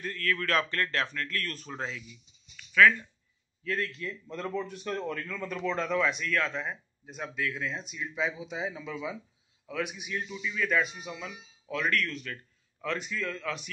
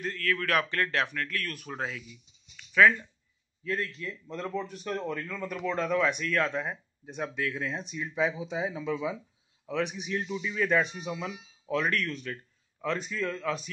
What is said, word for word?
ये वीडियो आपके लिए डेफिनेटली यूजफुल रहेगी। फ्रेंड ये देखिए मदरबोर्ड, जिसका ओरिजिनल मदरबोर्ड आता है वो ऐसे ही आता है जैसे आप देख रहे हैं, सील्ड पैक होता है नंबर वन। अगर इसकी सील टूटी हुई है that's mean someone already used it. और इसकी